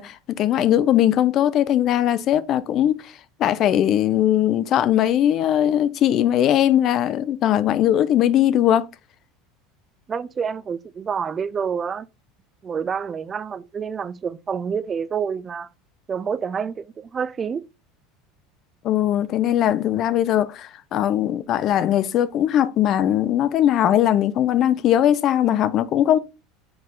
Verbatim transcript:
cái ngoại ngữ của mình không tốt, thế thành ra là sếp là cũng lại phải chọn mấy ờ, chị mấy em là giỏi ngoại ngữ thì mới đi được. Vâng, chứ em thấy chị giỏi bây giờ á, mới ba mấy năm mà lên làm trưởng phòng như thế rồi mà kiểu mỗi tiếng Anh cũng, cũng hơi phí. Ừ, thế nên là thực ra bây giờ ờ, gọi là ngày xưa cũng học mà nó thế nào, hay là mình không có năng khiếu hay sao mà học nó cũng không